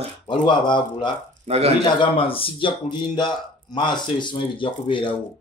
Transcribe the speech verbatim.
waliwo abaagula nagamba sijja kulinda maaso ebisimwe bijja kubeerawo